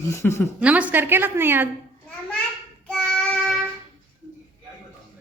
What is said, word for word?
नमस्कार केलाच नाही आज.